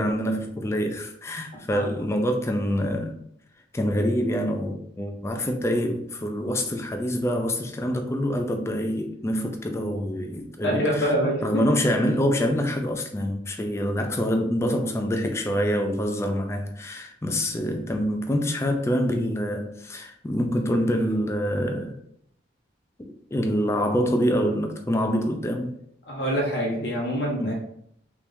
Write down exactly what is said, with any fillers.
عندنا في الكلية. فالموضوع كان كان غريب يعني، و- وعارف انت ايه، في وسط الحديث بقى، وسط الكلام ده كله قلبك بقى ايه نفض كده ويتقبض. ايوه رغم انه مش هيعمل هو مش هيعمل لك حاجة اصلا يعني، مش هي بالعكس، هو اتبسط مثلا، ضحك شوية وهزر معاك، بس انت ما كنتش حابب تبان بال ممكن تقول بال العباطة دي، او انك تكون عبيط قدامه. هقول لك حاجه، هي عموما